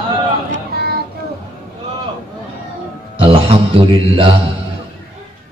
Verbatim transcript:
Alhamdulillah